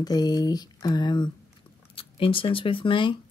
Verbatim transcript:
the um, incense with me.